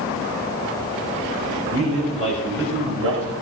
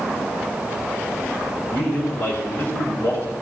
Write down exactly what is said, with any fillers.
We live life in different walks